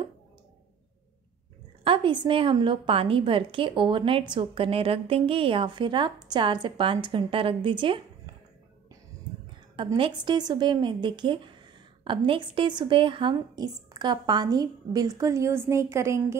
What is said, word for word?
अब इसमें हम लोग पानी भर के ओवरनाइट सोक करने रख देंगे, या फिर आप चार से पाँच घंटा रख दीजिए। अब नेक्स्ट डे सुबह में देखिए, अब नेक्स्ट डे सुबह हम इसका पानी बिल्कुल यूज़ नहीं करेंगे।